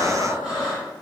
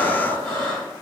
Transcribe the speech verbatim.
(no speech)